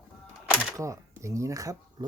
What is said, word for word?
แล้วก็อย่างนี้นะครับ